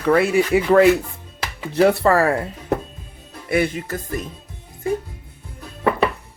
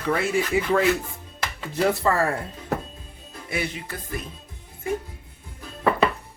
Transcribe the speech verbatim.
Grated, it grates just fine, as you can see. See?